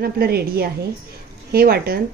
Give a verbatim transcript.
आपलं रेडी आहे हे वाटण